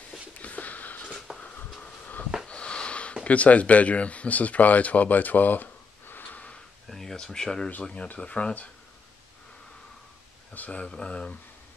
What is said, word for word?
Good sized bedroom. This is probably twelve by twelve. And you got some shutters looking out to the front. You also have um,